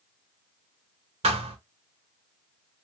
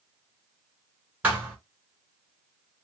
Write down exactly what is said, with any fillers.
(no speech)